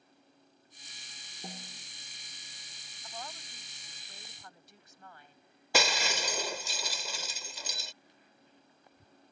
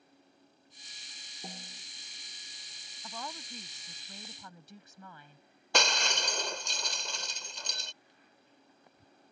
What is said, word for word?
Of all the griefs that weighed upon the Duke's mind,